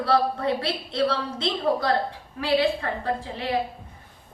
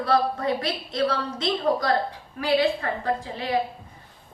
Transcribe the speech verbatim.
युवक भयभीत एवं दीन होकर मेरे स्थान पर चले गए।